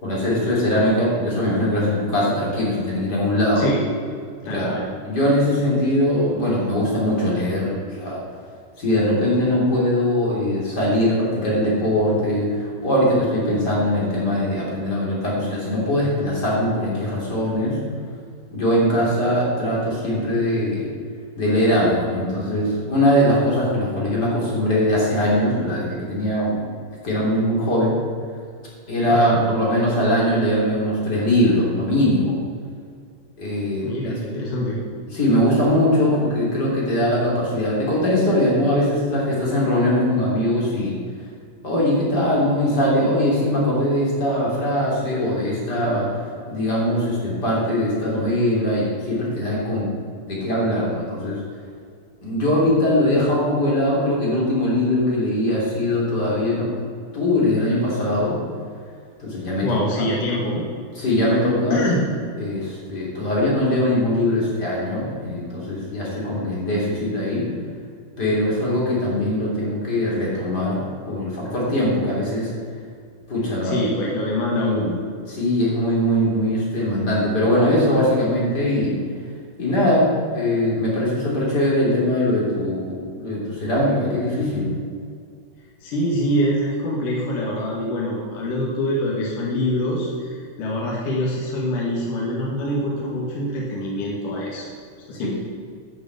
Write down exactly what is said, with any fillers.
por hacer esto de cerámica, yo solo me imagino que lo haces en tu casa tranquilo, sin tener que ir a un lado. Sí, Claro, claramente. yo en ese sentido, bueno, me gusta mucho leer, o sea, si de repente no puedo eh, salir a practicar el deporte, o ahorita que estoy pensando en el tema de, de aprender a bailar tango, o sea, si no puedo desplazarme por X razones, yo en casa trato siempre de, de leer algo, ¿no? Entonces, una de las cosas con las cuales yo me acostumbré desde hace años, o sea, desde que tenía, que era muy, muy joven, era por lo menos al año leerme unos tres libros, lo mínimo. Eh, Mira, qué interesante. Sí, me gusta mucho porque creo que te da la capacidad de contar historias, ¿no? A veces estás, estás en reuniones con amigos y, oye, ¿qué tal? ¿No? Y sale, oye, sí, me acordé de esta frase o de esta, digamos, este, parte de esta novela y siempre te da como de qué hablar, ¿no? Entonces, yo ahorita lo he dejado un poco de lado, creo que el último libro que leí ha sido todavía en octubre del año pasado, entonces ya me Wow, sí, toca, a tiempo. sí, ya me toca. Este, todavía no leo ningún libro este año, entonces ya estoy como que en déficit ahí, pero es algo que también lo tengo que retomar por el factor tiempo, que a veces, pucha, Sí, pues lo demanda uno. sí, es muy, muy, muy este, demandante. Pero bueno, eso básicamente, y, y nada, eh, me parece súper chévere el tema de lo de tu, de tu cerámica, qué difícil. Sí, sí, es, es complejo, la verdad. Y bueno, hablando tú de lo de que son libros, la verdad es que yo sí soy malísimo, al menos no le encuentro mucho entretenimiento a eso. O sea, sí,